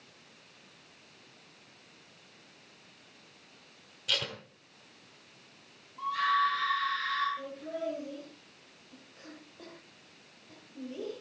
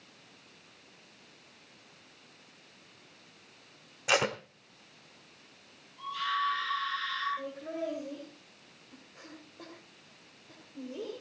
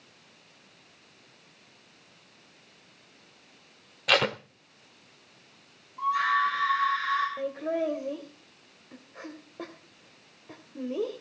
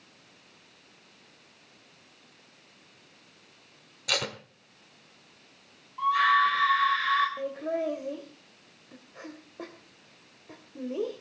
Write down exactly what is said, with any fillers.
Are you crazy? Me?